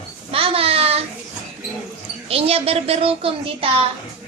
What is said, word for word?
Mama! Inya berberukum dita.